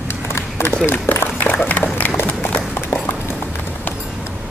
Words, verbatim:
Let's see.